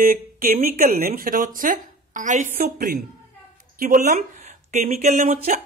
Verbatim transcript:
Chemical name সেটা হচ্ছে isoprene. কি বললাম? কেমিক্যাল নেম হচ্ছে